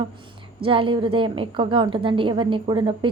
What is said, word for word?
జాలి హృదయం ఎక్కువగా ఉంటుందండి. ఎవరిని కూడా నొప్పి